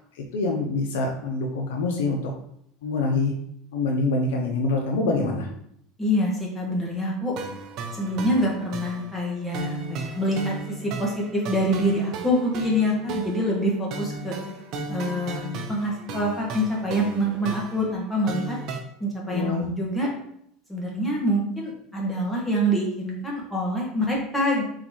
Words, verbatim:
Itu yang bisa mendukung kamu sih untuk mengurangi membanding-bandingkan ini. Menurut kamu bagaimana? Iya sih Kak, bener ya, aku sebelumnya nggak pernah kayak apa ya, melihat sisi positif dari diri aku mungkin ya Kak, jadi lebih fokus ke eh, pengas- apa pencapaian teman-teman aku tanpa melihat pencapaian aku Oh, juga sebenarnya mungkin adalah yang diinginkan oleh mereka